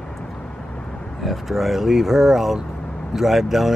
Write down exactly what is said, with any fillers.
After I leave her, I'll drive down